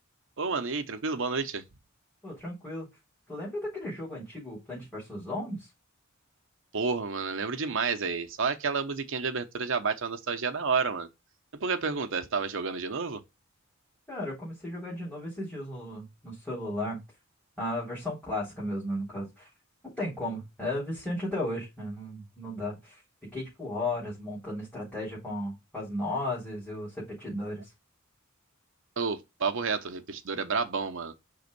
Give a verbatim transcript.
Ô, mano, e aí, tranquilo? Boa noite. Pô, tranquilo. Tu lembra daquele jogo antigo, Plants versus. Zombies? Porra, mano, eu lembro demais aí. Só aquela musiquinha de abertura já bate uma nostalgia da hora, mano. E por que pergunta? Você tava jogando de novo? Cara, eu comecei a jogar de novo esses dias no, no celular. A versão clássica mesmo, né, no caso. Não tem como. É viciante até hoje, né? Não, não dá. Fiquei, tipo, horas montando estratégia com, com as nozes e os repetidores. Ô, papo reto, o repetidor é brabão, mano.